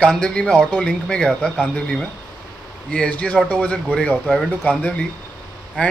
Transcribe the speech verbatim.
कांदिवली में auto link में गया था, कांदिवली में, ये S G S auto was at Goregaon, तो आई वेंट टू कांदिवली